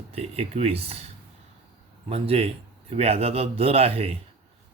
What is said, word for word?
ते एकवीस म्हणजे व्याजाचा दर आहे